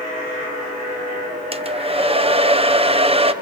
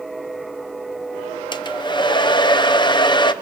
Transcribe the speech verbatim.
(no speech)